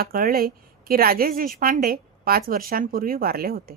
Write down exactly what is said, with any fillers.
कळले की राजेश देशपांडे पाच वर्षांपूर्वी वारले होते।